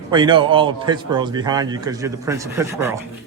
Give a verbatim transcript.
Well, you know, all of Pittsburgh is behind you because you're the Prince of Pittsburgh.